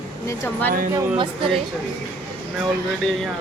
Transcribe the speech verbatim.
ને જમવાનું કેવું મસ્ત રહે. મેં ઓલરેડી અહીંયા